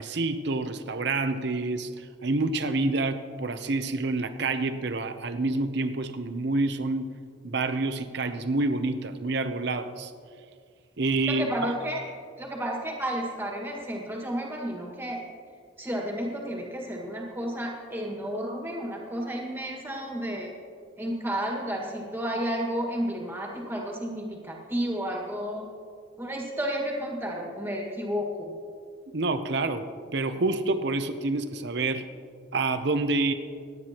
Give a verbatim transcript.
Sitios, restaurantes, hay mucha vida, por así decirlo, en la calle, pero a, al mismo tiempo es como muy, son barrios y calles muy bonitas, muy arboladas. Eh, lo, que pasa es que, lo que pasa es que al estar en el centro, yo me imagino que Ciudad de México tiene que ser una cosa enorme, una cosa inmensa, donde en cada lugarcito hay algo emblemático, algo significativo, algo, una historia que contar, o me equivoco. No, claro, pero justo por eso tienes que saber a dónde ir.